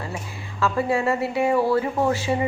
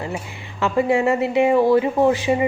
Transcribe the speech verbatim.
അല്ലേ. അപ്പം ഞാനതിൻ്റെ ഒരു പോർഷൻ